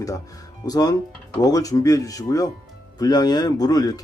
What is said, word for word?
우선 웍을 준비해 주시고요. 분량의 물을 이렇게